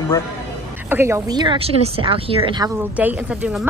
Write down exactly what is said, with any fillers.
Okay, y'all, we are actually gonna sit out here and have a little date instead of doing a